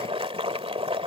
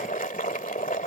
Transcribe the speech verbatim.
(no speech)